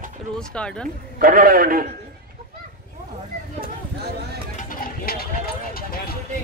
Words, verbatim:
रोज garden